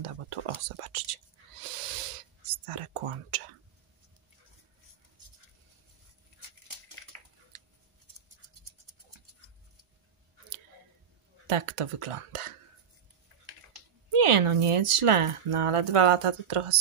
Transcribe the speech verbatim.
Bo tu, o, zobaczcie, stare kłącze. Tak to wygląda. Nie, no nie jest źle, no ale dwa lata to trochę